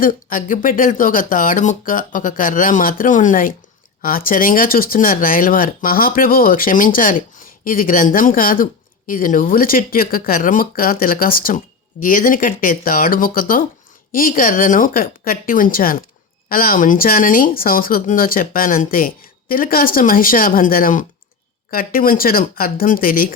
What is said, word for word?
అగ్గిపెట్టెలతో ఒక తాడు ముక్క, ఒక కర్ర మాత్రం ఉన్నాయి. ఆశ్చర్యంగా చూస్తున్నారు రాయలవారు. మహాప్రభు క్షమించాలి, ఇది గ్రంథం కాదు, ఇది నువ్వుల చెట్టు యొక్క కర్ర ముక్క తిలకాష్టం. గేదెని కట్టే తాడు ముక్కతో ఈ కర్రను కట్టి ఉంచాను. అలా ఉంచానని సంస్కృతంలో చెప్పానంతే. తిలకాష్ట మహిషాబంధనం, కట్టి ఉంచడం అర్థం తెలియక